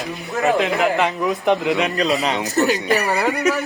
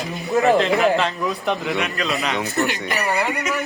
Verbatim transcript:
Pretende a Tangusta, Dreden gelo na.